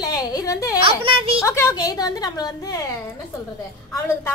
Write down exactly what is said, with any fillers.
இது வந்து okay okay இது வந்து நம்ம வந்து என்ன சொல்றது அவளுக்கு